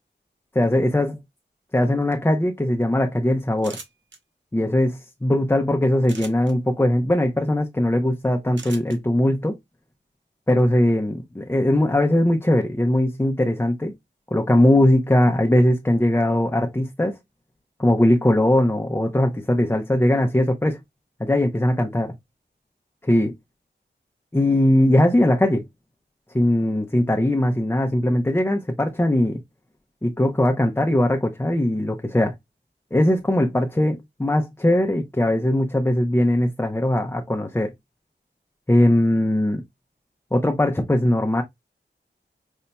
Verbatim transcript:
Se hace, esas se hace en una calle que se llama la calle del Sabor. Y eso es brutal porque eso se llena de un poco de gente. Bueno, hay personas que no les gusta tanto el, el tumulto, pero se, es es mu- a veces es muy chévere y es muy interesante. Coloca música, hay veces que han llegado artistas como Willy Colón o, o otros artistas de salsa, llegan así de sorpresa allá y empiezan a cantar. Sí, y, y es así en la calle, sin, sin tarima, sin nada, simplemente llegan, se parchan y, y creo que va a cantar y va a recochar y lo que sea. Ese es como el parche más chévere y que a veces, muchas veces vienen extranjeros a, a conocer. Em, Otro parche pues normal.